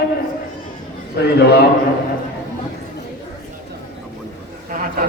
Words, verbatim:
सही जवाब।